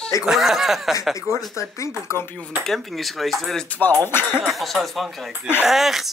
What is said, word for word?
Ik hoorde, ik hoorde dat hij pingpongkampioen van de camping is geweest in tweeduizend twaalf. Ja, van Zuid-Frankrijk. Dus. Echt?